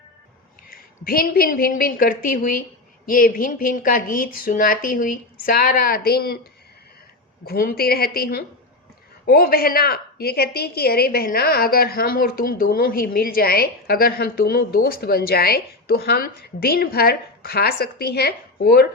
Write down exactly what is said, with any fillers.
भिन भिन भिन भिन करती हुई ये भिन भिन का गीत सुनाती हुई सारा दिन घूमती रहती हूँ। ओ बहना, ये कहती है कि अरे बहना, अगर हम और तुम दोनों ही मिल जाएं, अगर हम दोनों दोस्त बन जाएं, तो हम दिन भर खा सकती हैं और